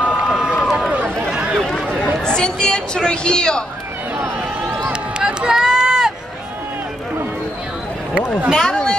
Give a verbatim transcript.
Cynthia Trujillo. Madeline